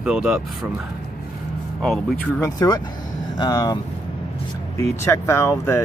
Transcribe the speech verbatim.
build up from all the bleach we run through it. Um, the check valve that